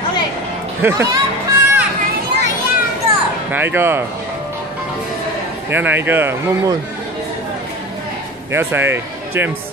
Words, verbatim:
OK。我要看哪一个？哪一个？你要哪一个？木木。你要谁 ？James。